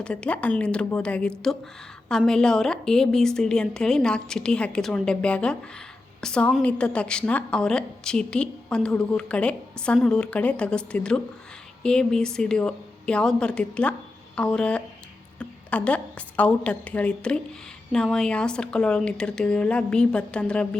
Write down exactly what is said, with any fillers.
ಬರ್ತೈತಲ್ಲ ಅಲ್ಲಿ ನಿಂದಿರ್ಬೋದಾಗಿತ್ತು. ಆಮೇಲೆ ಅವರ ಎ ಬಿ ಸಿ ಡಿ ಅಂಥೇಳಿ ನಾಲ್ಕು ಚೀಟಿ ಹಾಕಿದ್ರು ಒಂದು ಡಬ್ಬ್ಯಾಗ. ಸಾಂಗ್ ನಿಂತ ತಕ್ಷಣ ಅವರ ಚೀಟಿ ಒಂದು ಹುಡುಗರ ಕಡೆ ಸಣ್ಣ ಹುಡುಗರ ಕಡೆ ತೆಗೆಸ್ತಿದ್ರು. ಎ ಬಿ ಸಿ ಡಿ ಯಾವ್ದು ಬರ್ತಿತ್ತಲ್ಲ ಅವರ ಅದ ಔಟ್ ಅಂತ ಹೇಳಿತ್ರಿ. ನಾವು ಯಾವ ಸರ್ಕಲ್ ಒಳಗೆ ನಿಂತಿರ್ತೀವಲ್ಲ ಬಿ ಬತ್ತಂದ್ರೆ ಬಿ